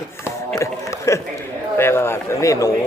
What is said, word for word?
แต่ว่านี่หนู